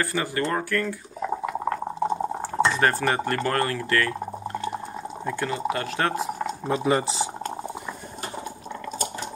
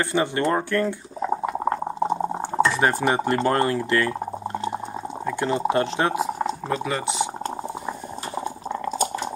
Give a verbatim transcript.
Definitely working. It's definitely boiling the... I cannot touch that, but let's